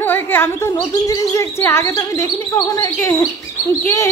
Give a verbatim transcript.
আমি তো নতুন জিনিস দেখছি, আগে তো আমি দেখিনি কখনো একে। কে